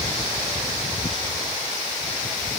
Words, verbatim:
(no speech)